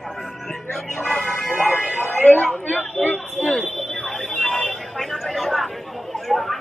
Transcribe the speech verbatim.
Mm, mm, mm, mm.